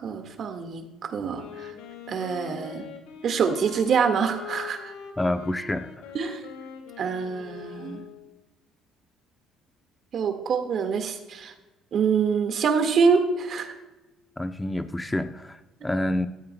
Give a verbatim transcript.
各放一个，呃，是手机支架吗？呃，不是。嗯，有功能的香嗯，香薰。香薰也不是。嗯，